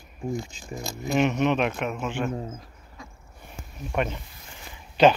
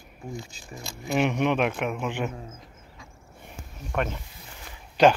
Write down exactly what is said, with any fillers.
будет четыре. Ну да, как уже. Да. Понятно.